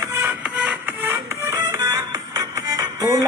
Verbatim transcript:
(no speech)